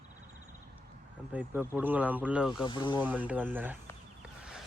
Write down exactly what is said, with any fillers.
அப்போ இப்போ பிடுங்கலாம் புள்ள பிடுங்குவோம்ன்ட்டு வந்தேன்.